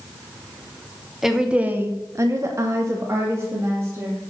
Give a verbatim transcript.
Every day, under the eyes of Argus the Master,